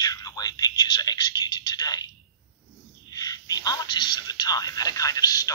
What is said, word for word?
from the way pictures are executed today. The artists of the time had a kind of style